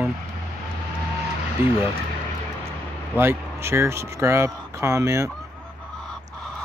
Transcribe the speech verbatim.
Be well. Like, share, subscribe, comment.